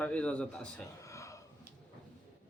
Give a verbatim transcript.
ইজাজত আছে।